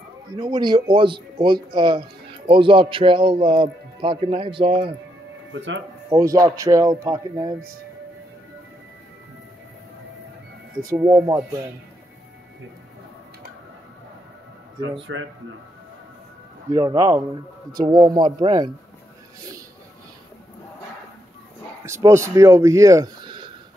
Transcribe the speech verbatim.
You know what the Oz, Oz, uh, Ozark Trail uh, pocket knives are? What's that? Ozark Trail pocket knives. It's a Walmart brand. Okay. You don't, strap? No. You don't know? It's a Walmart brand. It's supposed to be over here.